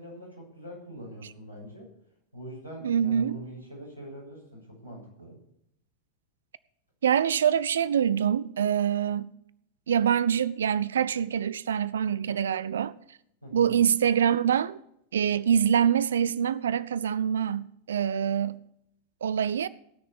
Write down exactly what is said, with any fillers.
Yapıda çok güzel kullanıyorsun bence. O yüzden Hı yani hı. bunu bir işe de çevirebilirsin. Çok mantıklı. Yani şöyle bir şey duydum. Ee, yabancı yani birkaç ülkede, üç tane falan ülkede galiba. Hı Bu hı. Instagram'dan e, izlenme sayısından para kazanma e, olayı